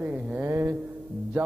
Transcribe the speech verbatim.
हैं जब